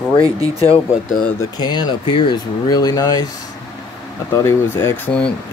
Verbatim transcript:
great detail, but the, the can up here is really nice. I thought it was excellent.